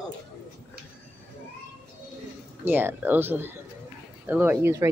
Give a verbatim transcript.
Yeah, those were the Lord used right